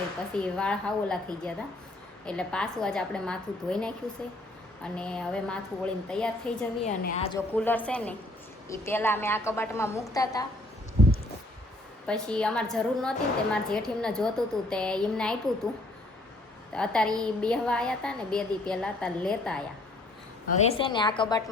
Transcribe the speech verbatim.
પછી વાળ હાવ ઓલા થઈ ગયા હતા એટલે પાછું આજે આપણે માથું ધોઈ નાખ્યું છે અને હવે માથું ઓળીને તૈયાર થઈ જવી. અને આ જો કુલર છે ને એ પહેલાં અમે આ કબાટમાં મૂકતા હતા, પછી અમારે જરૂર નહોતી ને તે મારે જેઠીમને જોતું હતું તે એમને આપ્યું હતું. અત્યારે એ બેહવા આવ્યા હતા ને બે દી પહેલાં ત્યારે લેતા આવ્યા. હવે છે ને આ કબાટમાં